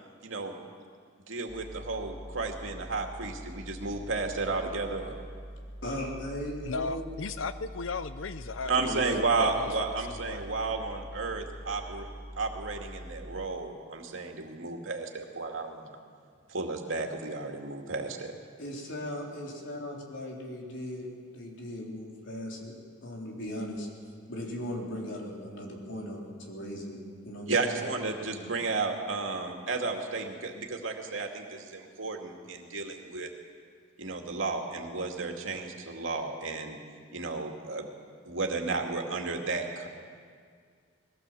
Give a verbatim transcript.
you know, deal with the whole Christ being the high priest? Did we just move past that altogether? Um, no, he's. I think we all agree he's a high priest. I'm saying while, while I'm saying while on earth oper, operating in that role, I'm saying that we move past that point. I don't want to pull us back if we already moved past that. It sounds it sounds like they did they did move past it. Um, to be honest, but if you want to bring out another point on to raise it, you know. Yeah, I just wanted to just bring out um, as I was stating because, because like I say, I think this is important in dealing with, you know, the law, and was there a change to the law, and, you know, uh, whether or not we're under that